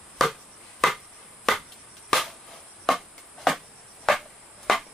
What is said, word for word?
(no speech)